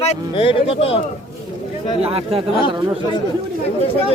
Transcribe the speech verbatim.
এই কত আটটা তো মাত্র